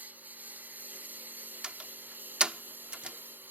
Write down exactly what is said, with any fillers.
(no speech)